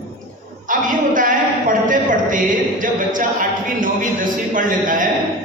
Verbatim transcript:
अब ये होता है पढ़ते पढ़ते जब बच्चा आठवीं नौवीं दसवीं पढ़ लेता है